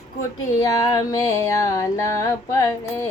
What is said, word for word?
कुटिया में आना पड़े।